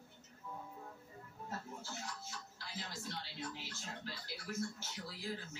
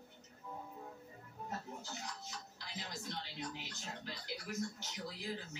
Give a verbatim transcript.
I know it's not in your nature, but it wouldn't kill you to make